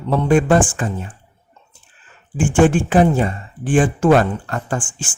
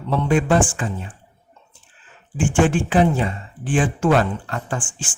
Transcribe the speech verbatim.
membebaskannya, dijadikannya dia tuan atas istri